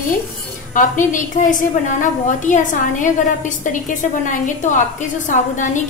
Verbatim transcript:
ये आपने देखा इसे बनाना बहुत ही आसान है। अगर आप इस तरीके से बनाएंगे तो आपके जो साबूदाने